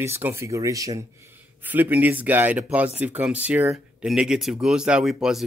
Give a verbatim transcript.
this configuration. Flipping this guy, the positive comes here, the negative goes that way, positive